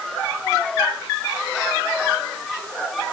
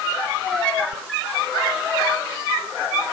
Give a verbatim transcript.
(no speech)